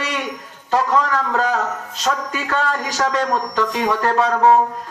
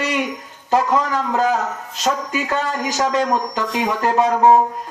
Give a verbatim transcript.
তখন আমরা সত্যিকার হিসাবে মুত্তাকি হতে পারবো।